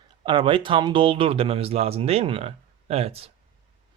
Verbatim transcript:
Arabayı tam doldur dememiz lazım değil mi? Evet.